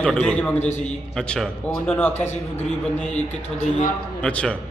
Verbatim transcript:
ਤੁਹਾਡੇ ਕੋਲ ਮੰਗਦੇ ਸੀ ਜੀ। ਅੱਛਾ, ਉਹਨਾਂ ਨੂੰ ਆਖਿਆ ਸੀ ਵੀ ਗਰੀਬ ਬੰਦੇ ਕਿੱਥੋਂ ਦਈਏ। ਅੱਛਾ।